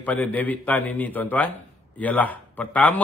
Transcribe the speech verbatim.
pada David Tan ini tuan-tuan ialah pertama